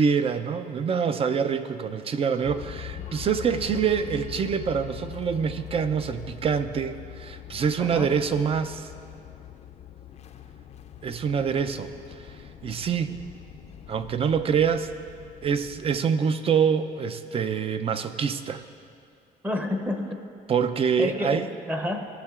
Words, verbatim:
Era, ¿no? No, sabía rico y con el chile habanero. Pues es que el chile, el chile para nosotros los mexicanos, el picante, pues es un aderezo más. Es un aderezo. Y sí, aunque no lo creas, es, es un gusto este, masoquista. Porque hay,